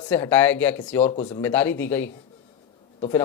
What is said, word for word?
से हटाया गया, किसी और को जिम्मेदारी दी गई, तो फिर